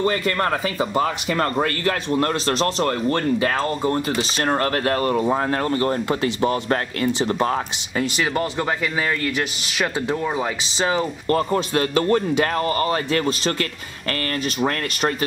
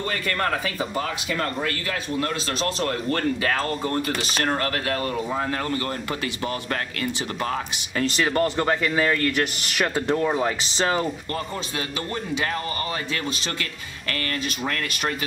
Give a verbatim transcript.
the way it came out. I think the box came out great. You guys will notice there's also a wooden dowel going through the center of it, that little line there. Let me go ahead and put these balls back into the box. And you see the balls go back in there. You just shut the door like so. Well, of course, the, the wooden dowel, all I did was took it and just ran it straight through